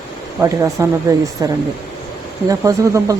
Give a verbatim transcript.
వాటి రసాన్ని ఉపయోగిస్తారండి. ఇంకా పసుపు దుంపలు